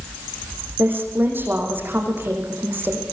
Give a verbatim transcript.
This Lynch law was complicated with mistakes.